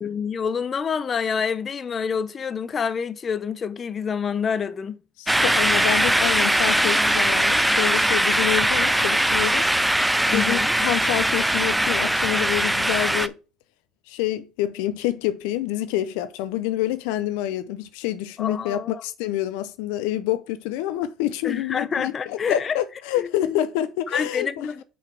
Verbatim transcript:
Yolunda vallahi ya, evdeyim, öyle oturuyordum, kahve içiyordum, çok iyi bir zamanda aradın. Şahane. Ben de aynen tam keyifli zamanı. Şöyle şöyle bir evdeyiz, çalışıyoruz. Hı Dedim hı. tam çay keyfini yapayım. Akşama da böyle güzel bir şey yapayım, kek yapayım. Dizi keyfi yapacağım. Bugün böyle kendime ayırdım. Hiçbir şey düşünmek ve yapmak Aa. istemiyorum aslında. Evi bok götürüyor ama hiç önemli değil. Ay benim de